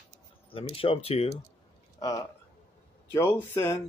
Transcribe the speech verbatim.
let me show them to you. Uh, Joe Sen